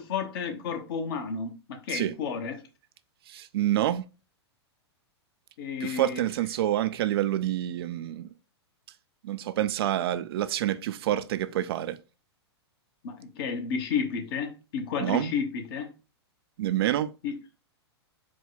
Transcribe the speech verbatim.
forte del corpo umano, ma che è sì. il cuore? No, e... più forte nel senso anche a livello di, um, non so, pensa all'azione più forte che puoi fare. Ma che è il bicipite? Il quadricipite? No, nemmeno. Il...